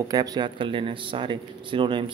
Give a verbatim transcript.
Cap से याद कर लेने सारे सिनोनिम्स।